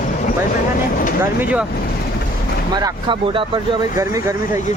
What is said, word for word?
ભાઈ ભાઈ ને ગરમી જો મારા આખા બોડા પર જો ભાઈ ગરમી ગરમી થઈ ગઈ